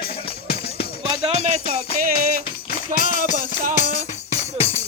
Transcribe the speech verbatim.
पद में सके लिखा बसा